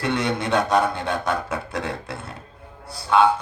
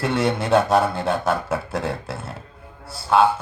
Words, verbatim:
इसलिए निराकार निराकार करते रहते हैं। शास्त्र